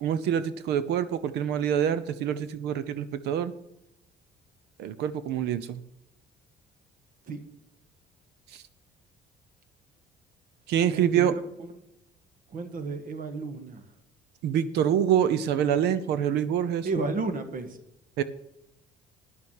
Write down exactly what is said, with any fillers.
Un estilo artístico de cuerpo, cualquier modalidad de arte, estilo artístico que requiere el espectador. El cuerpo como un lienzo. Sí. ¿Quién escribió? Cuentos de Eva Luna. Víctor Hugo, Isabel Allende, Jorge Luis Borges. Eva Luna, pues. Eh.